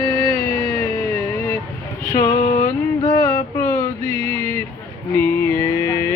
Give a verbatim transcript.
সন্ধ্যা প্রদীপ নিয়ে